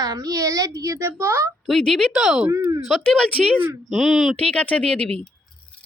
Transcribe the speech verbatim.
আমি এলে দিয়ে দেব। তুই দিবি তো? সত্যি বলছিস? হুম ঠিক আছে দিয়ে দিবি।